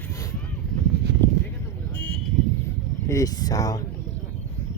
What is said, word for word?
এই চাও